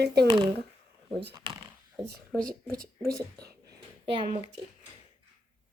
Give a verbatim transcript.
일 등인가? 뭐지? 뭐지? 뭐지? 뭐지? 뭐지? 왜 안 먹지?